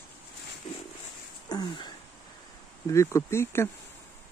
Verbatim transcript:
Дві копійки.